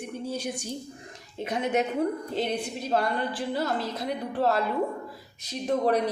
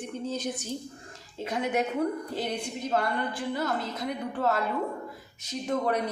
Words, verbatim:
Recipe নিয়ে এসেছি। এখানে দেখুন, এই রেসিপিটি বানানোর জন্য আমি এখানে দুটো আলু সিদ্ধ করে